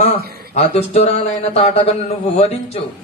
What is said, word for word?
ఆ దుష్టురాలైన తాటకను నువ్వు వధించు.